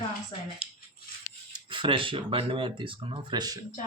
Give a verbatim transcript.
fresh బండి మీద తీసుకున్నాం ఫ్రెష్